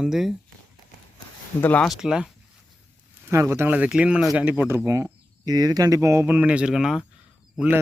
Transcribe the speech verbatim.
வந்து இந்த லாஸ்ட்டில் நான் பார்த்தாங்களா இதை க்ளீன் பண்ணதுக்காண்டி போட்டிருப்போம். இது எதுக்காண்டி இப்போ ஓப்பன் பண்ணி வச்சுருக்கேன்னா உள்ளே